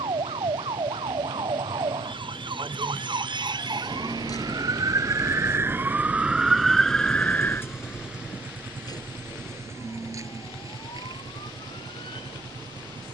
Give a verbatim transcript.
(no speech)